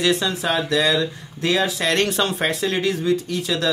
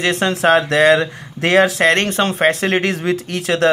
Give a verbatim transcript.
Organizations are there, they are sharing some facilities with each other.